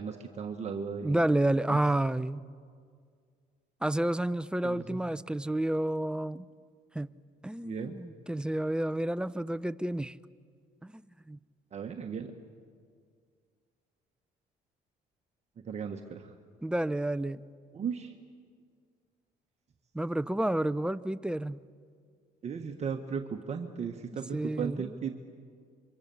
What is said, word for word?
nos quitamos la duda y Dale, dale. Ay, hace dos años fue la última vez que él subió. bien. Que él subió video. Mira la foto que tiene. A ver, envíala. Está cargando, espera. Dale, dale. Uy, Me preocupa, me preocupa el Peter. ese sí está preocupante, sí está Sí. preocupante el feed.